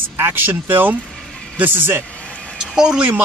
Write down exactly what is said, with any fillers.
action film. This is it. Totally